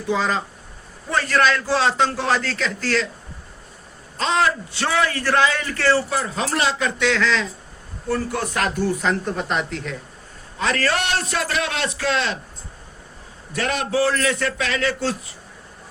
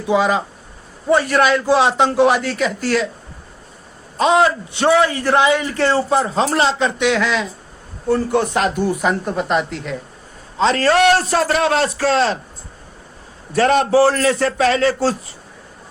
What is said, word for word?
द्वारा वो इजराइल को आतंकवादी कहती है और जो इजराइल के ऊपर हमला करते हैं उनको साधु संत बताती है। अरे ओ सदरा भास्कर, जरा बोलने से पहले कुछ